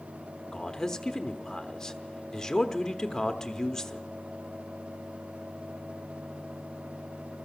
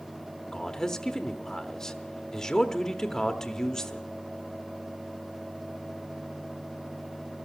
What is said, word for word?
God has given you eyes. It is your duty to God to use them.